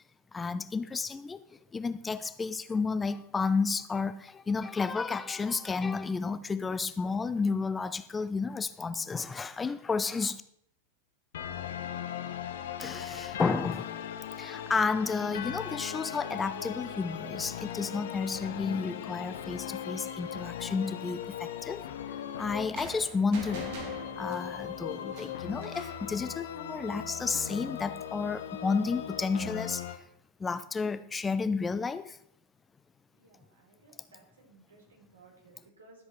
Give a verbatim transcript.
And interestingly, even text-based humor like puns or you know clever captions can you know trigger small neurological you know responses in persons. And uh, you know, this shows how adaptable humor is. It does not necessarily require face to face interaction to be effective. I, I just wonder, uh, though, like, you know, if digital humor lacks the same depth or bonding potential as laughter shared in real life. Yeah, I think that's an interesting thought here because